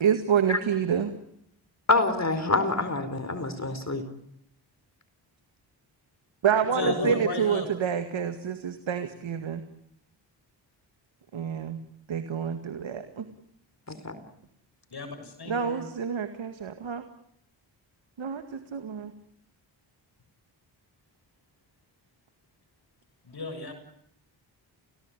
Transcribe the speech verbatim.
It's for Nikita. Oh, okay. I, I, I must have been asleep. But I want to send it to her today because this is Thanksgiving. And they're going through that. Okay. Yeah, but no, it's in her cash app, huh? No, I just took mine. Yeah, yeah.